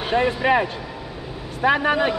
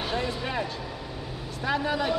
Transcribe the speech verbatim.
Шею спрячь. Встань на ноги.